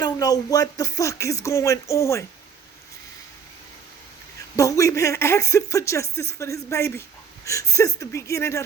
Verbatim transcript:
don't know what the fuck is going on. But we've been asking for justice for this baby since the beginning of